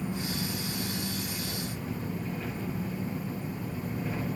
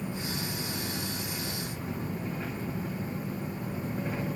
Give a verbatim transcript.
(no speech)